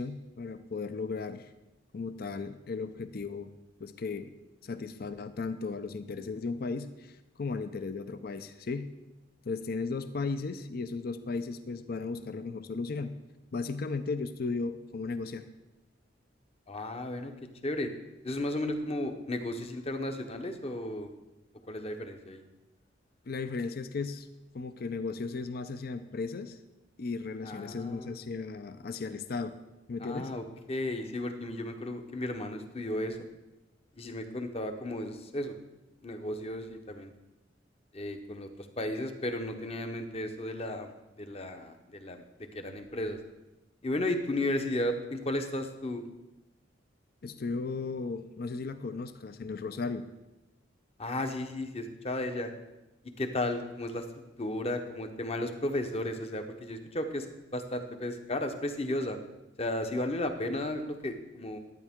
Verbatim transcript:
para poder lograr como tal el objetivo pues que satisfaga tanto a los intereses de un país como al interés de otro país, ¿sí? Entonces tienes dos países y esos dos países pues van a buscar la mejor solución. Básicamente yo estudio cómo negociar. Ah, bueno, qué chévere. ¿Eso es más o menos como negocios internacionales o, o cuál es la diferencia ahí? La diferencia es que es como que negocios es más hacia empresas y relaciones es más Ah, hacia, hacia el Estado, ¿me entiendes? ah, ok. Sí, porque yo me acuerdo que mi hermano estudió eso y sí me contaba cómo es eso, negocios y también eh, con otros países, pero no tenía en mente eso de la, de la, de la, de que eran empresas. Y bueno, ¿y tu universidad? ¿En cuál estás tú? Estudio, no sé si la conozcas, en el Rosario. Ah, sí, sí, sí, he escuchado de ella. ¿Y qué tal? ¿Cómo es la estructura? ¿Cómo el tema de los profesores? O sea, porque yo he escuchado que es bastante, pues, cara, es prestigiosa. O sea, sí vale la pena lo que, como